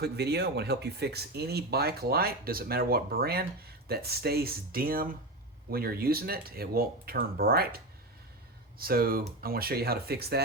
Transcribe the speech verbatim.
Quick video, I want to help you fix any bike light, doesn't matter what brand, that stays dim when you're using it. It won't turn bright. So I want to show you how to fix that.